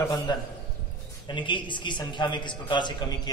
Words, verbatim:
प्रबंधन यानी कि इसकी संख्या में किस प्रकार से कमी की